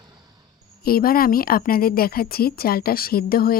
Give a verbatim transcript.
এবার আমি আপনাদের দেখাচ্ছি চালটা সেদ্ধ হয়ে